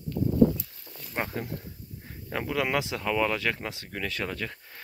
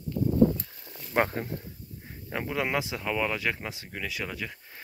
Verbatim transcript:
Bakın. Yani buradan nasıl hava alacak, nasıl güneş alacak.